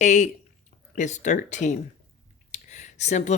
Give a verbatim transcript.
eight is thirteen. Simplify